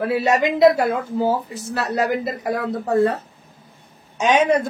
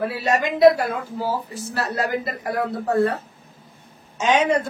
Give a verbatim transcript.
When a lavender color, mauve, it's lavender color on the palla. And